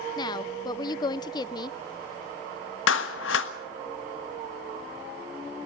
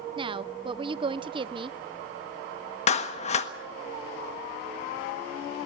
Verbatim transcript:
Now, what were you going to give me?